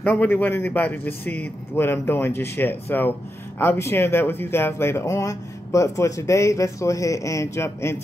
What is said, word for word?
don't really want anybody to see what I'm doing just yet. So I'll be sharing that with you guys later on. But for today, let's go ahead and jump into